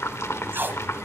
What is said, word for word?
(no speech)